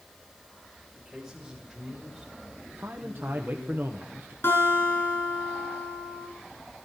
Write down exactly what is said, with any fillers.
Cases of dreams. Tide and tide wait for no man.